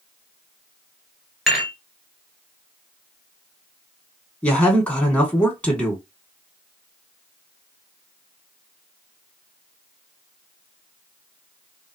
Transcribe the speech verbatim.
You haven't got enough work to do.